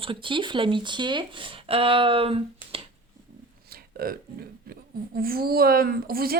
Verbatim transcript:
constructif, l'amitié. Euh, euh, vous, euh, vous